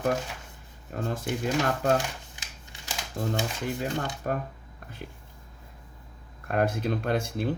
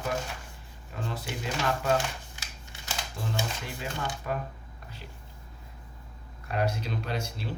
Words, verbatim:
Eu não sei ver mapa. Eu não sei ver mapa. Achei. Caralho, isso aqui não parece nenhum